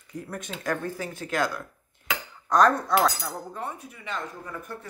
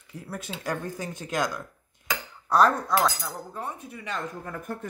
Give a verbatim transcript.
Keep mixing everything together. I will, all right, now what we're going to do now is we're going to cook this